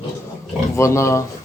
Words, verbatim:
вона